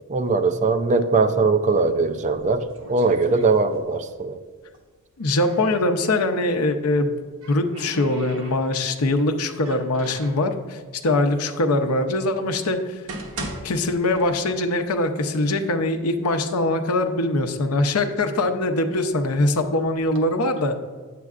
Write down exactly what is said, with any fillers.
Onlar da sana net ben sana bu kadar vereceğim der. Ona göre devam edersin. Japonya'da misal hani e, e, brüt şey oluyor yani maaş işte yıllık şu kadar maaşın var işte aylık şu kadar vereceğiz ama işte kesilmeye başlayınca ne kadar kesilecek hani ilk maaştan alana kadar bilmiyorsun. Hani aşağı yukarı tahmin edebiliyorsun hani hesaplamanın yolları var da